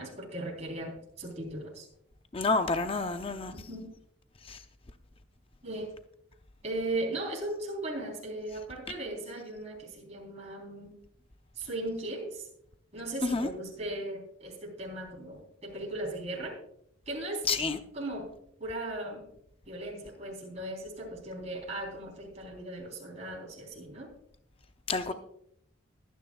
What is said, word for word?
porque requerían subtítulos. No, para nada, no, no. Eh, eh, no, son, son buenas. Eh, aparte de esa, hay una que se llama Swing Kids. No sé si uh-huh. te guste este tema como de películas de guerra, que no es sí. como pura violencia, pues, sino es esta cuestión de, ah, cómo afecta la vida de los soldados y así, ¿no? Tal cual.